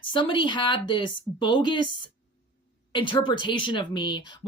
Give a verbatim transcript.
somebody had this bogus interpretation of me